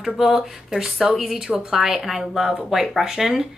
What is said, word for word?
comfortable. They're so easy to apply, and I love White Russian.